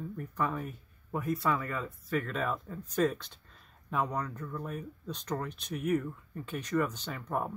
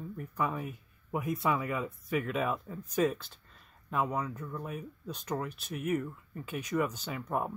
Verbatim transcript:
We finally, well, he finally got it figured out and fixed. Now I wanted to relay the story to you in case you have the same problem.